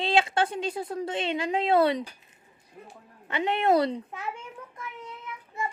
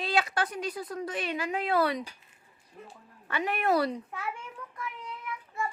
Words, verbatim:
Iyak tas hindi susunduin. Ano yun? Ano yun? Sabi mo kanina